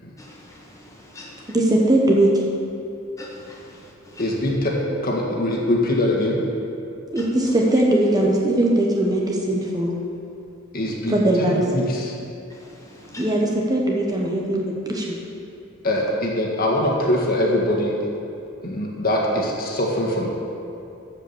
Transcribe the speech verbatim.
dix-sept duit. It's been te- come on, repeat that again. It is the third week I was even taking medicine for it's been for the lungs. Weeks. Yeah, it's the third week I'm having the issue. Uh, in the, I want to pray for everybody that is suffering from